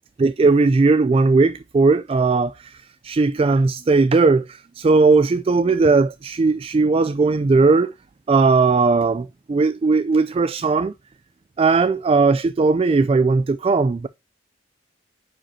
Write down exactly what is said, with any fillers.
like every year one week for uh she can stay there. So she told me that she she was going there um with with, with her son, and uh she told me if I want to come.